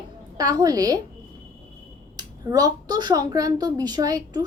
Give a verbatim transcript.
তাহলে রক্ত সংক্রান্ত বিষয়ে একটু